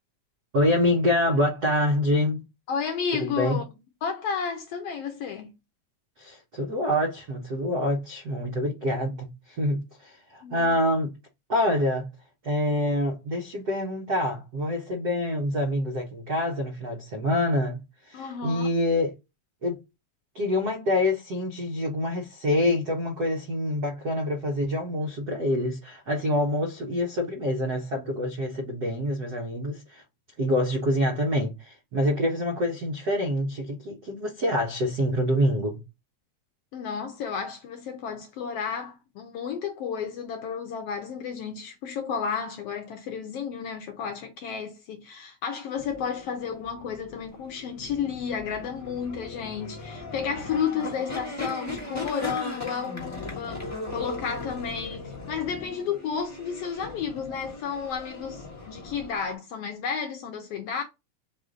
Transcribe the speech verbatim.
Oi, amiga, boa tarde. Oi, Tudo amigo. bem? Boa tarde, tudo bem, e você? Tudo ótimo, tudo ótimo. Muito obrigado. Hum. Ahn, olha, é, deixa eu te perguntar. Vou receber uns amigos aqui em casa no final de semana Aham. e eu queria uma ideia assim de, de alguma receita, alguma coisa assim bacana para fazer de almoço para eles. Assim, o almoço e a sobremesa, né? Você sabe que eu gosto de receber bem os meus amigos. E gosto de cozinhar também. Mas eu queria fazer uma coisa assim, diferente. O que, que, que você acha, assim, para o domingo? Nossa, eu acho que você pode explorar muita coisa, dá para usar vários ingredientes, tipo chocolate, agora que tá friozinho, né? O chocolate aquece. Acho que você pode fazer alguma coisa também com chantilly, agrada muita gente. Pegar frutas da estação, tipo o morango, a uva, colocar também. Mas depende do gosto dos seus amigos, né? São amigos de que idade? São mais velhos? São da sua idade?